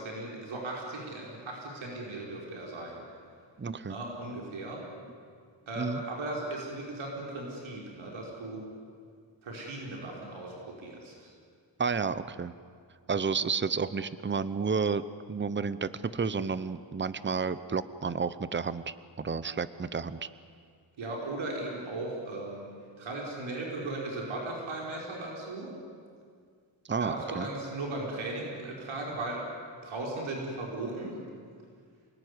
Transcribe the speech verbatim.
Denn so achtzig Zentimeter dürfte er sein, Okay. ne, ungefähr. Ähm, Mhm. aber es ist, wie gesagt, im Prinzip, ne, dass du verschiedene Waffen ausprobierst. Ah ja, okay. Also es ist jetzt auch nicht immer nur, nur unbedingt der Knüppel, sondern manchmal blockt man auch mit der Hand oder schlägt mit der Hand. Ja, oder eben auch, ähm, traditionell gehören diese Butterfly-Messer dazu. Ah, Ja, das okay. soll man jetzt nur beim Training äh, tragen, weil draußen sind die verboten.